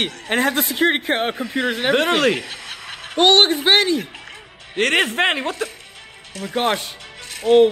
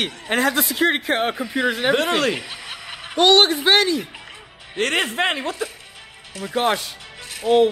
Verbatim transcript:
And it has the security co uh, computers and everything. Literally. Oh, look, it's Vanny. It is Vanny. What the? Oh my gosh. Oh.